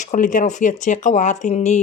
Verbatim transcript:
كل قروا فيها الثقه وعاطيني